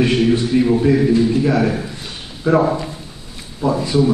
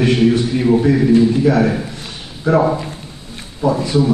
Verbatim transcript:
Io scrivo per dimenticare, però poi insomma